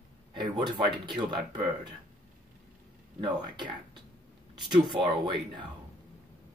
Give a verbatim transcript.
Hey, what if I can kill that bird? No, I can't. It's too far away now.